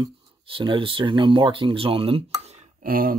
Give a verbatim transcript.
So notice there's no markings on them. Um,